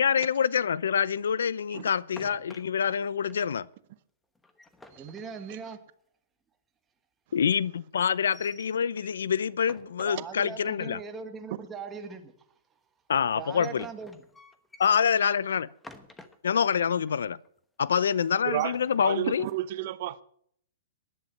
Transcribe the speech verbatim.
ആരെങ്കിലും കൂടെ ചേർന്ന സിറാജിന്റെ കൂടെ ഇല്ലെങ്കിൽ കാർത്തിക ഇല്ലെങ്കിൽ ഇവരാരെങ്കിലും കൂടെ ചേർന്ന എന്തിനാ എന്തിനാ ഈ പാതിരാത്രി ടീം ഇവര് ഇപ്പോഴും കളിക്കുന്നുണ്ടല്ലോ. ആ അപ്പൊ കുഴപ്പമില്ല. ആ അതെ അതെ ലാലേട്ടനാണ്. ഞാൻ നോക്കട്ടെ, ഞാൻ നോക്കി പറഞ്ഞുതരാം. അപ്പൊ അത് തന്നെ എന്താണ് ടീമിനൊക്കെ ബൗണ്ടറി